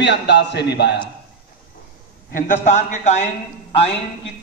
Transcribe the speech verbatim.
भी अंदाज से निभाया। हिंदुस्तान के कायन आइन की